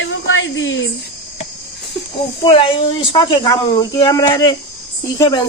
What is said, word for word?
কয়দিন শখে খামো কি আমরা রে ই খাবেন